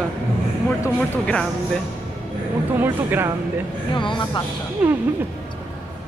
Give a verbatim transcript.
Molto molto grande. Molto molto grande. Io non ho una faccia.